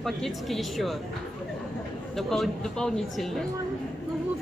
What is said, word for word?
Пакетики еще допол дополнительные.